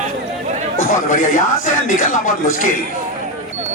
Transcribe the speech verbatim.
बहुत बढ़िया, यहाँ से निकलना बहुत मुश्किल।